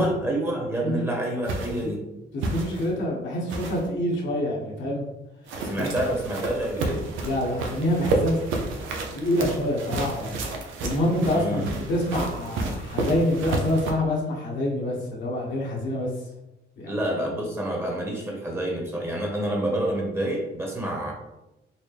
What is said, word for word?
ايوه يا ابن اللعيبه هي دي. بس دي مشكلتها بحس صوتها تقيل شويه يعني فاهم. سمعتها بس سمعتهاش قبل كده. لا لا هي بحسها تقيله شويه بصراحه. المهم انت اصلا بتسمع حزيني كده، اصل انا صراحه بسمع حزيني بس اللي هو اغاني حزينه بس يعني. لا لا بص انا بقى ماليش في الحزين بصراحه، يعني انا لما ببقى متضايق بسمع